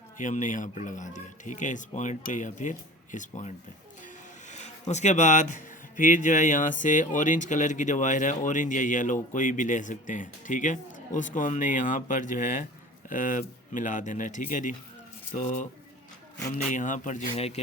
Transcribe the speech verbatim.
ये हमने यहाँ पर लगा दिया, ठीक है, इस पॉइंट पे या फिर इस पॉइंट पे। उसके बाद फिर जो है यहाँ से ऑरेंज कलर की जो वायर है, ऑरेंज या येलो कोई भी ले सकते हैं, ठीक है, उसको हमने यहाँ पर जो है आ, मिला देना है, ठीक है जी। तो हमने यहाँ पर जो है कि